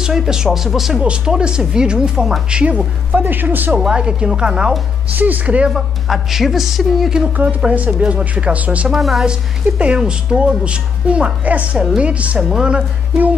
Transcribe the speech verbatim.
Isso aí, pessoal, se você gostou desse vídeo informativo, vai deixando o seu like aqui no canal, se inscreva, ative esse sininho aqui no canto para receber as notificações semanais e tenhamos todos uma excelente semana e um